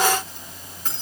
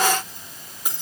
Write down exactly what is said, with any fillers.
(no speech)